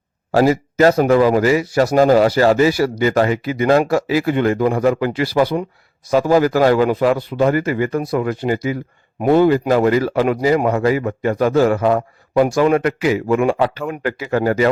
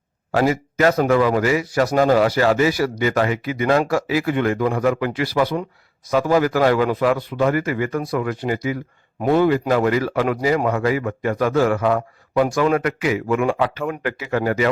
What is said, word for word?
आणि त्या संदर्भामध्ये शासनानं असे आदेश देत आहे की दिनांक एक जुलै दोन हजार पंचवीस पासून सातवा वेतन आयोगानुसार सुधारित वेतन संरचनेतील मूळ वेतनावरील अनुज्ञेय महागाई भत्त्याचा दर हा पंचावन्न टक्के वरून अठ्ठावन्न टक्के करण्यात यावा।